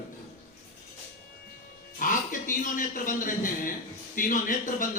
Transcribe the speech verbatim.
आपके तीनों नेत्र बंद रहते हैं, तीनों नेत्र बंद